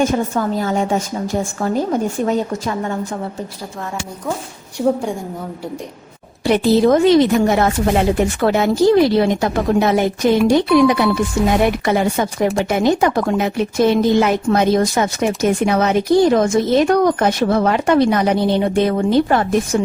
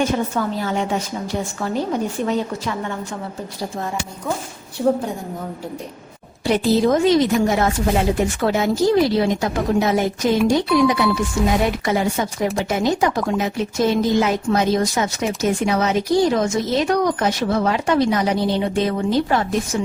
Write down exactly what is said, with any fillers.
వెంకటేశ్వర స్వామి ఆలయ దర్శనం చేసుకోండి. మరి శివయ్యకు చందనం సమర్పించడం ద్వారా మీకు శుభప్రదంగా ఉంటుంది. ప్రతిరోజు ఈ విధంగా రాశి ఫలాలు తెలుసుకోవడానికి వీడియోని తప్పకుండా లైక్ చేయండి. క్రింద కనిపిస్తున్న రెడ్ కలర్ సబ్స్క్రైబ్ బటన్ ని తప్పకుండా క్లిక్ చేయండి. లైక్ మరియు సబ్స్క్రైబ్ చేసిన వారికి ఈ రోజు ఏదో ఒక శుభవార్త వినాలని నేను దేవుణ్ణి ప్రార్థిస్తున్నాను.